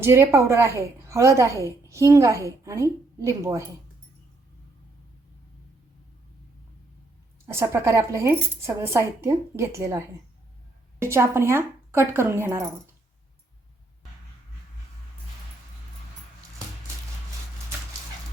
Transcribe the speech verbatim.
जिरे पावडर आहे, हळद आहे, हिंग आहे आणि लिंबू आहे. अशा प्रकारे आपलं हे सगळं साहित्य घेतलेलं आहे. मिरच्या आपण ह्या कट करून घेणार आहोत.